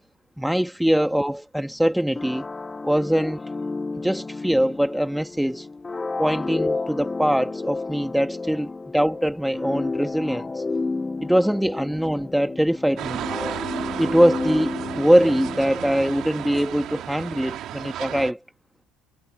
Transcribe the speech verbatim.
My fear of uncertainty wasn't just fear, but a message pointing to the parts of me that still doubted my own resilience. It wasn't the unknown that terrified me, it was the worry that I wouldn't be able to handle it when it arrived.